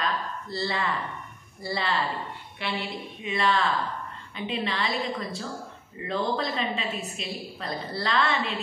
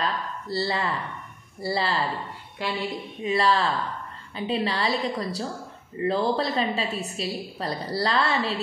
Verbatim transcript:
లా లా అది, కానీ ఇది లా అంటే నాలిక కొంచెం లోపలికంటా తీసుకెళ్ళి పలక. లా అనేది